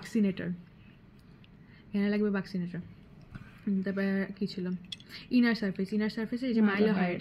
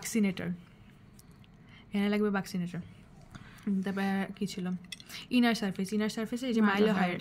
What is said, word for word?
ভ্যাক্সিনেটর, এখানে লাগবে ভ্যাক্সিনেটর। তারপর কী ছিল, ইনার সারফেস, ইনার সারফেসে এই যে মাইলোহাইড,